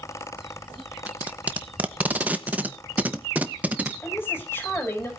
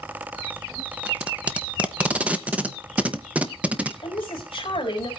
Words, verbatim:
And Missus Charlie looked